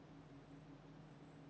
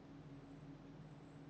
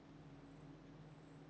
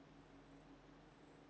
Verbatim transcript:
(no speech)